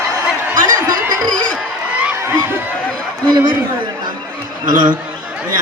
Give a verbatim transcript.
ಅಣ್ಣ ಸ್ವಲ್ಪ ತಡ್ರಿ. ಹಲೋ